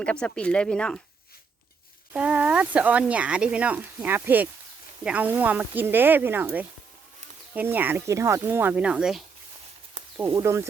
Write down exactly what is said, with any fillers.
กับสปินเลยพี่น้องตัดสะออนหยาดิพี่น้องหยาเพกจะเอางัวมากินเด้พี่น้องเลยเห็นหยาเลยกินหอดงัวพี่น้องเลยผู้อุดมส